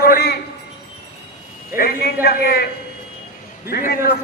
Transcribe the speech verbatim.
করি এই দিনটাকে বিভিন্ন